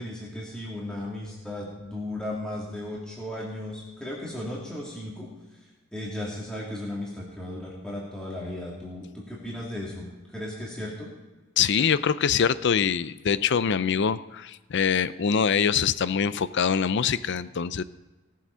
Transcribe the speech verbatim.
Dice que si una amistad dura más de ocho años, creo que son ocho o cinco, eh, ya se sabe que es una amistad que va a durar para toda la vida. ¿Tú, tú qué opinas de eso? ¿Crees que es cierto? Sí, yo creo que es cierto y de hecho mi amigo, eh, uno de ellos está muy enfocado en la música, entonces